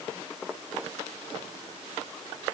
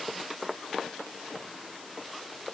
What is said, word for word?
(no speech)